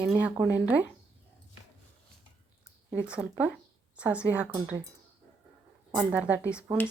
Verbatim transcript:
ಎಣ್ಣೆ ಹಾಕೊಂಡೇನ್ರಿ. ಇದಕ್ಕೆ ಸ್ವಲ್ಪ ಸಾಸಿವೆ ಹಾಕೊಂಡ್ರಿ, ಒಂದು ಅರ್ಧ ಟೀ ಸ್ಪೂನ್